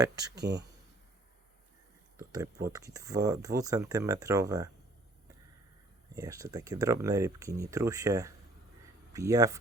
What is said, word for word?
płoteczki. Tutaj płotki dwucentymetrowe. Jeszcze takie drobne rybki, nitrusie, pijawki.